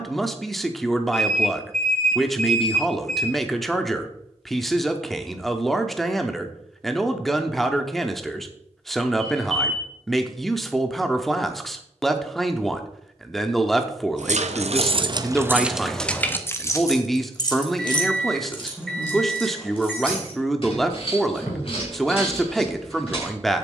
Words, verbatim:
must be secured by a plug, which may be hollowed to make a charger, pieces of cane of large diameter, and old gunpowder canisters, sewn up in hide, make useful powder flasks. Left hind one, and then the left foreleg through the slit in the right hind one, and holding these firmly in their places, push the skewer right through the left foreleg so as to peg it from drawing back.